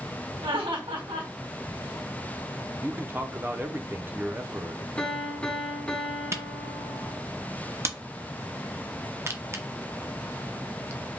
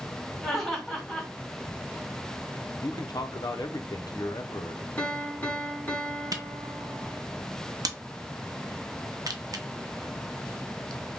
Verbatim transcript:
You can talk about everything to your emperor.